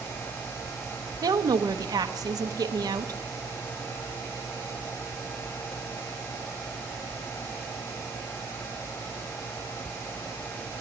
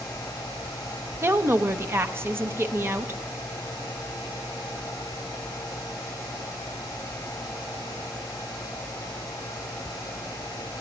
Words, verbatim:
They'll know where the axe is and get me out.